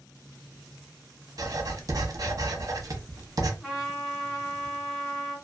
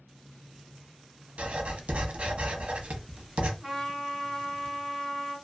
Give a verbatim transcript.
(no speech)